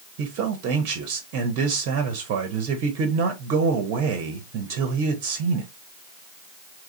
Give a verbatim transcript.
He felt anxious and dissatisfied, as if he could not go away until he had seen it.